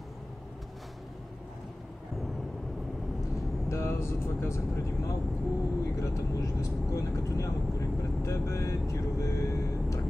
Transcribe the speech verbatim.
Да, затова казах преди малко, играта може да е спокойна, като няма коли пред тебе, тирове, трак